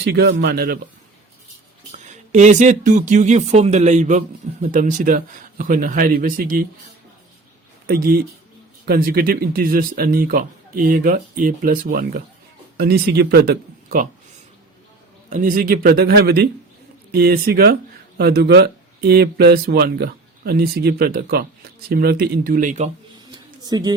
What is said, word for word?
सिगा मानरब ए से to Q की form the लाइब मतम सिदा अखोना हाइरिबा सिगी अगी कंसेक्यूटिव इंटीजर्स अनि को a गा a plus one गा अनि सिगी प्रोडक्ट को अनि सिगी product हाइबदी a सिगा अदुगा a plus one गा अनि सिगी प्रोडक्ट को सिमरक्ति इनटू लै को सिगी